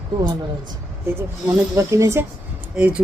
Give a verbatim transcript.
খুব ভালো হয়েছে। এই যে মনোজ বা কিনেছে এই